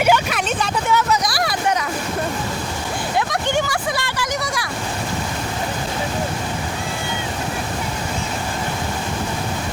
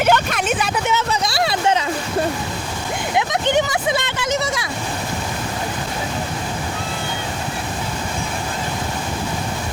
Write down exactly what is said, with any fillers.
जेव्हा खाली जाता तेव्हा बघा हात धरा. हे बघ किती मस्त लाट आली बघा.